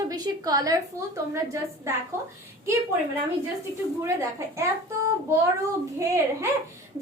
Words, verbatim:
বেশি কালারফুল, তোমরা জাস্ট দেখো কি পরিমাণে, আমি জাস্ট একটু ঘুরে দেখাই, এত বড় ঘের। হ্যাঁ